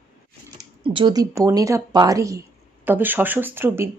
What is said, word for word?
যদি বোনেরা পারি তবে সশস্ত্র বিদ্যা